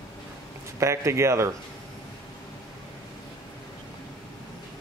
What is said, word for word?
back together.